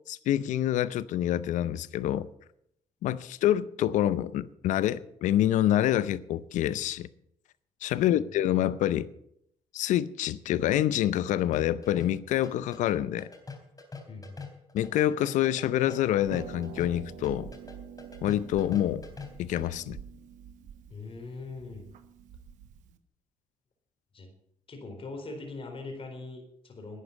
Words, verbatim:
スピーキングがちょっと苦手なんですけど、まあ、聞き取るところも慣れ、耳の慣れが結構大きいですし、喋るっていうのもやっぱりスイッチっていうかエンジンかかるまでやっぱりみっかよっかかかるんで、みっかよっかそういう喋らざるを得ない環境に行くと、割ともういけますね。うーん。じゃあ結構強制的にアメリカにちょっとロン